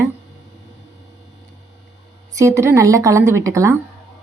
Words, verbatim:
சேர்த்துட்டு நல்லா கலந்து விட்டுக்கலாம்.